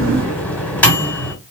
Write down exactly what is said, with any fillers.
(no speech)